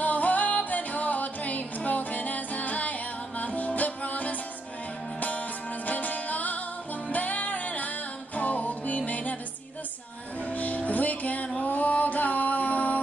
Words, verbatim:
hope and your dreams, broken as I am. The promise of spring, this winter's been too long. I'm bare and I'm cold. We may never see the sun if we can't hold on.